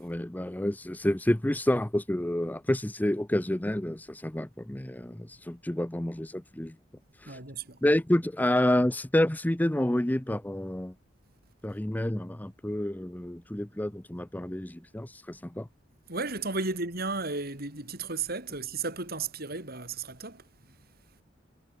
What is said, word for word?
Ouais, bah, ouais, c'est c'est- c'est plus ça, parce que euh, après, si c'est occasionnel, ça, ça va, quoi. Mais euh, c'est sûr que tu ne vas pas manger ça tous les jours, quoi. Ouais, bien sûr. Mais écoute, euh, si tu as la possibilité de m'envoyer par, euh, par email un, un peu euh, tous les plats dont on a parlé égyptiens, ce serait sympa. Ouais, je vais t'envoyer des liens et des, des petites recettes. Si ça peut t'inspirer, bah ça sera top.